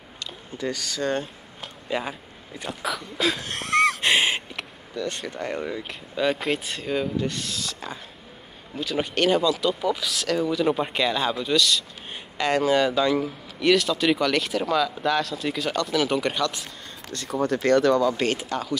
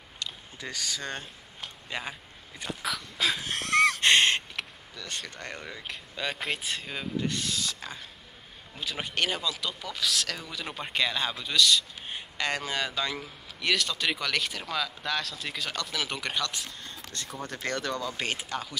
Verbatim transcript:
Dus uh, ja, weet je, dat is heel leuk. Uh, ik weet, uh, dus ja, we moeten nog één hebben van Toppops en we moeten nog een paar keilen hebben. Dus. En uh, dan, hier is het natuurlijk wel lichter, maar daar is natuurlijk zo altijd in het donker gat. Dus ik hoop dat de beelden wel wat beter, ah, goed